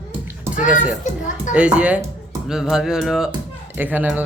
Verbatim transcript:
ঠিক আছে। এই যে ভাবি হলো এখানে